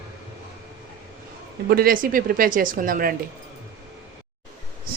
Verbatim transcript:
ఇప్పుడు recipe prepare చేసుకుందాం రండి.